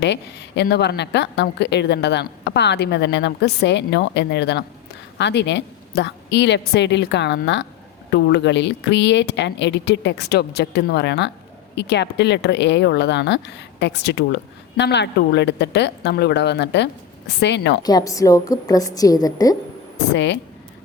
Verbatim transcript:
എന്ന് പറഞ്ഞൊക്കെ നമുക്ക് എഴുതേണ്ടതാണ്. അപ്പോൾ ആദ്യമേ തന്നെ നമുക്ക് സേ നോ എന്ന് എഴുതണം. അതിന് ദാ ഈ ലെഫ്റ്റ് സൈഡിൽ കാണുന്ന ടൂളുകളിൽ create and edit text object എന്ന് പറയണ ഈ ക്യാപിറ്റൽ ലെറ്റർ എ ഉള്ളതാണ് ടെക്സ്റ്റ് ടൂള്. നമ്മൾ ആ ടൂൾ എടുത്തിട്ട് നമ്മളിവിടെ വന്നിട്ട് say no caps lock press ചെയ്തിട്ട് സേ